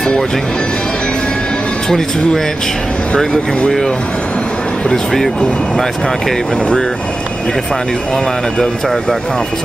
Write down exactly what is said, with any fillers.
forging. twenty-two inch, great looking wheel for this vehicle. Nice concave in the rear. You can find these online at Dublin Tires dot com for some